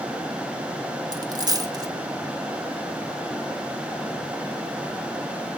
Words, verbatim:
(no speech)